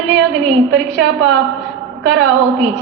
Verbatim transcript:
अग्नि परीक्षा पा कराओ कीजिए।